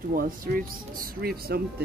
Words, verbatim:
was three, three something.